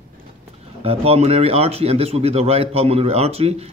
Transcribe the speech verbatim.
uh, pulmonary artery, and this will be the right pulmonary artery.